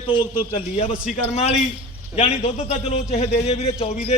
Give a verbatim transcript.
ਤੋਲ ਤੋਂ ਚੱਲੀ ਆ ਬੱਸੀ ਕਰਮ ਵਾਲੀ, ਜਾਨੀ ਦੁੱਧ ਤਾਂ ਚਲੋ ਚਾਹੇ ਦੇ ਜੇ ਵੀਰੇ ਚੌਵੀ ਦੇ